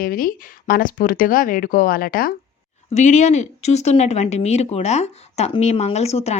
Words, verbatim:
దేవిని మనస్ఫూర్తిగా వేడుకోవాలట. వీడియోని చూస్తున్నటువంటి మీరు కూడా మీ మంగళసూత్రాన్ని